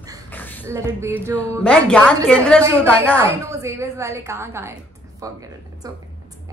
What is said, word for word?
Let it be. जो मैं ज्ञान केंद्र से होता ना. I know Xavier's वाले कहाँ कहाँ हैं. Forget it. It's okay.